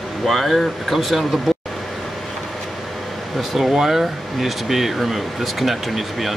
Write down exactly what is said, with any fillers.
wire that comes down to the board. This little wire needs to be removed. This connector needs to be undone.